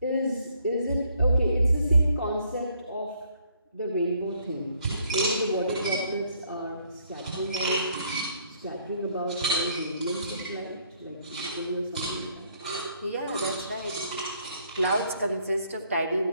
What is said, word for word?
is is it okay? It's the same concept of the rainbow thing. Maybe the water droplets are scattering out, scattering about all wavelengths of light, like equally or something like that. Yeah, that's right. Clouds consist of tiny